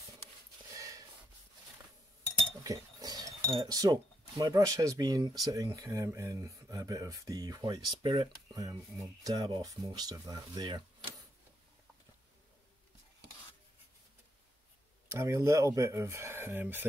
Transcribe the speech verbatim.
Okay, uh, so my brush has been sitting um, in a bit of the white spirit. Um, we'll dab off most of that there. Having a little bit of um,